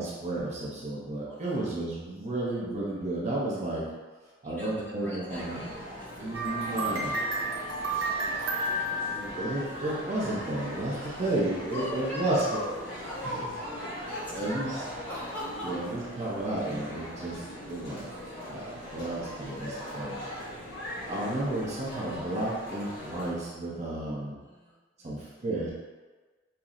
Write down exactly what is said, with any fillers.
Square of some sort, but it was just really, really good. That was like I remember playing with my man. It, it wasn't though. That's the thing. It, it wasn't. And he's, yeah, he's Colorado. It just it was. Uh, that was cool. That's cool. I remember it was some kind of black ink rice with um some fish.